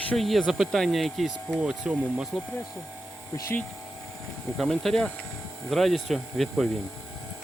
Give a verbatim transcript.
Якщо є запитання якісь по цьому маслопресу, пишіть у коментарях, з радістю відповім.